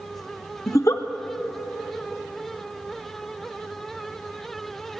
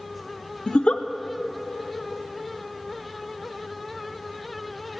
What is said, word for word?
(no speech)